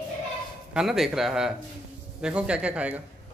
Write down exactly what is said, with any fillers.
खाना देख रहा है, देखो क्या क्या खाएगा।